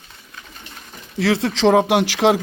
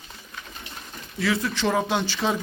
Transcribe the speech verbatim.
Yırtık çoraptan çıkar